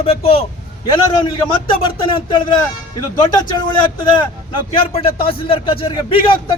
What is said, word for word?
ಏನಾದ್ರು ಅವನಿಗೆ ಮತ್ತೆ ಬರ್ತಾನೆ ಅಂತ ಹೇಳಿದ್ರೆ ಇದು ದೊಡ್ಡ ಚಳವಳಿ ಆಗ್ತದೆ. ನಾವು ಕೇರ್ಪೇಟೆ ತಹಸೀಲ್ದಾರ್ ಕಚೇರಿಗೆ ಬೀಗ ಹಾಕ್ತಕ್ಕ